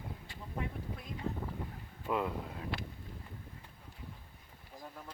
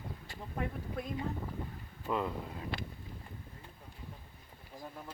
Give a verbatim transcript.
Mapay mo ito pa iman. Wala naman.